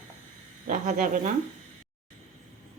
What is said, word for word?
রাখা যাবে না।